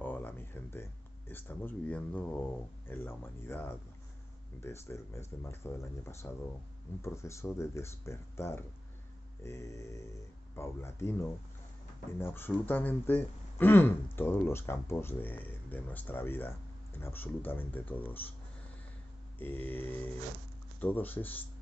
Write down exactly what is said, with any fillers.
Hola mi gente, estamos viviendo en la humanidad desde el mes de marzo del año pasado un proceso de despertar eh, paulatino en absolutamente todos los campos de, de nuestra vida, en absolutamente todos. Eh, todos estos